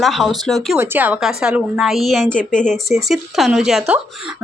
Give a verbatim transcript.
house లోకి వచ్చే అవకాశాలు ఉన్నాయి అని చెప్పేసి తనుజతో